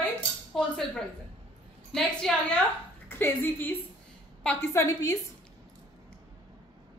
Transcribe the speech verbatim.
Right, wholesale price है। Next ये आ गया क्रेजी पीस, पाकिस्तानी पीस,